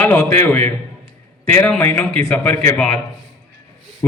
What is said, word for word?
होते हुए तेरह महीनों की सफ़र के बाद